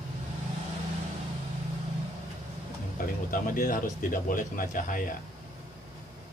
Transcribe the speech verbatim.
Yang paling utama dia harus tidak boleh kena cahaya.